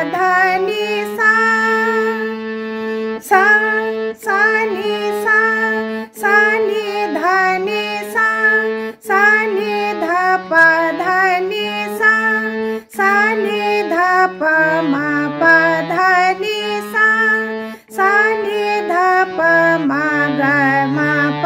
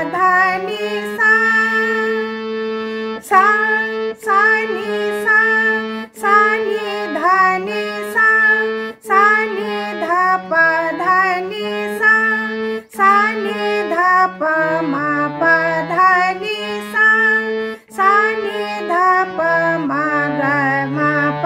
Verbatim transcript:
धा नि सा सा सा नि सा सा नि धा नि सा सा नि धा प धा नि सा सा नि धा प म प धा नि सा सा नि धा प म ग म